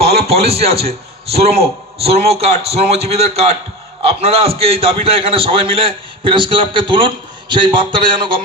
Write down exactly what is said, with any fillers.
ভালো পলিসি আছে শ্রম শ্রম কার্ড শ্রমজীবীদের কার্ড আপনারা আজকে এই দাবিটা এখানে সবাই মিলে প্রেস ক্লাবকে তুলুন সেই বার্তাটা যেন